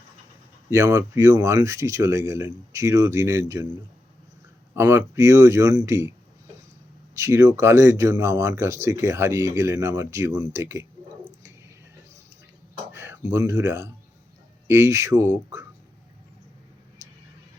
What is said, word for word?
যে আমার প্রিয় মানুষটি চলে গেলেন চিরদিনের জন্য, আমার প্রিয়জনটি চিরকালের জন্য আমার কাছ থেকে হারিয়ে গেলেন আমার জীবন থেকে। বন্ধুরা, এই শোক